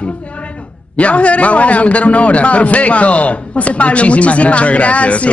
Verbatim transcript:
Ya, vamos, vamos a meter una hora. Vamos, Perfecto. Vamos. José Pablo, muchísimas, muchísimas gracias. gracias.